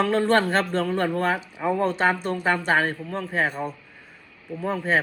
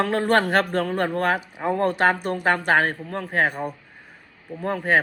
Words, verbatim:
ล้วนๆครับดวงล้วนๆเพราะว่าเอาเอาตามตรงตามตาเนี่ยผมมองแพ้เขาผมมองแพ้